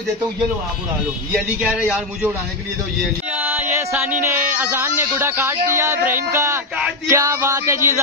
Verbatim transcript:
देता हूँ, ये लो आप उड़ा लो। ये अली कह रहे यार मुझे उड़ाने के लिए तो ये अली। ये सानी ने अजान ने गुड़ा काट दिया इब्राहिम का, क्या बात है जी।